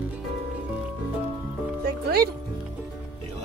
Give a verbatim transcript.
Is that good?